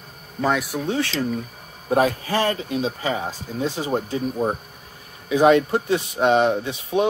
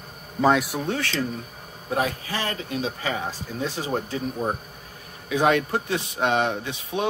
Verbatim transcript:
My solution that I had in the past, and this is what didn't work, is I had put this uh, this flow